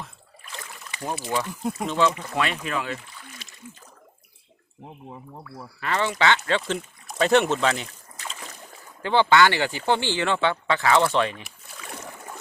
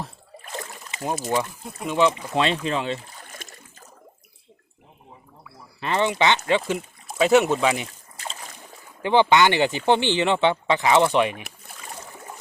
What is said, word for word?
หัวบัวนึกว่าหอยพี่น้องเลยหัวบัวหัวบัวหาเบิ่งปลาเดี๋ยวขึ้นไปเทิงขุดบานนี่แต่ว่าปลานี่ก็สิพ่อมีอยู่เนาะปลาปลาขาวปลาสอยนี่